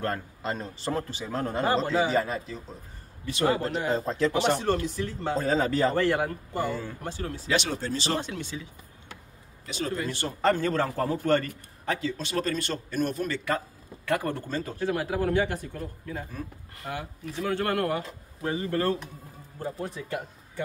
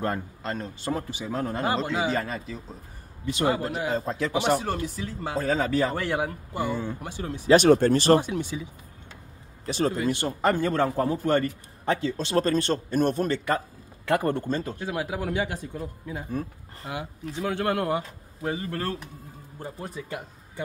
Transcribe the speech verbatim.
ano somo tu seulement on a no te dia na te biso qualquer cosa on est là bien ouais yalan quoi comment c'est le misili c'est le permission comment c'est le misili c'est le permission a mie bura kwa motu ali ake osimo permission et nous avons ka kaka documento c'est ma travail no miaka sikolo mina ah nzima njoma no wa wezu belo bura poste